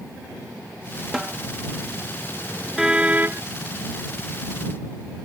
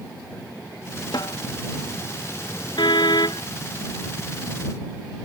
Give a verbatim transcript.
(no speech)